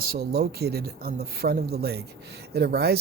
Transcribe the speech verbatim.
located on the front of the leg. It arises